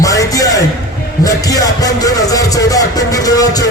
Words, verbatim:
माहिती आहे नक्की आपण दोन हजार चौदा ऑक्टोबर दोन हजार चौदा